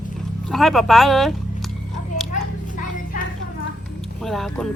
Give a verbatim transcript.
ให้ป๊าป๊าเลยเวลาคน